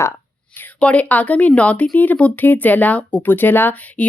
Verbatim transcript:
পরে আগামী নদিনের মধ্যে জেলা, উপজেলা,